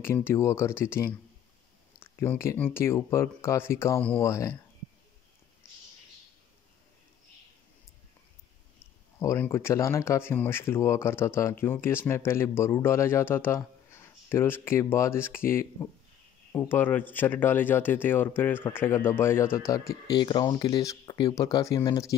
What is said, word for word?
कीमती हुआ करती थी, क्योंकि इनके ऊपर काफ़ी काम हुआ है और इनको चलाना काफ़ी मुश्किल हुआ करता था, क्योंकि इसमें पहले बारूद डाला जाता था, फिर उसके बाद इसके ऊपर चर डाले जाते थे और फिर इसका ट्रिगर दबाया जाता था कि एक राउंड के लिए इसके ऊपर काफ़ी मेहनत की